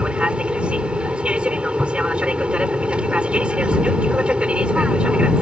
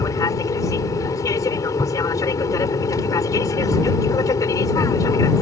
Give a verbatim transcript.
Fantastic to see. Ieri sera non possiamo lasciare incontrare per metà di base. Ieri sera tutti con la certa di rischio. Grazie.